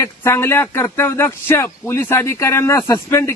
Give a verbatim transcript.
चांगल्या कर्तव्यदक्ष पोलीस अधिकाऱ्यांना सस्पेंड